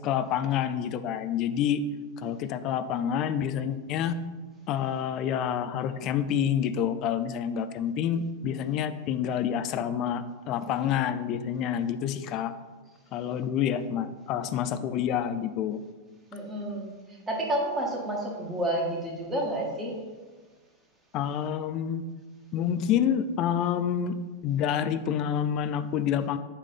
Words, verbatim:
ke lapangan gitu kan. Jadi kalau kita ke lapangan biasanya uh, ya harus camping gitu. Kalau misalnya nggak camping, biasanya tinggal di asrama lapangan biasanya gitu sih Kak. Kalau dulu ya semasa kuliah gitu. Mm-hmm. Tapi kamu masuk-masuk gua gitu juga nggak sih? Um, mungkin um, dari pengalaman aku di lapangan